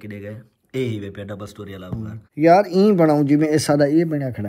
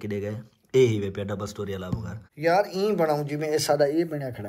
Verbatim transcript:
किड़े गए ए ही वे पे double storey वाला घर यार ई बनाऊं जिवें ए सादा ए बनया खड़ा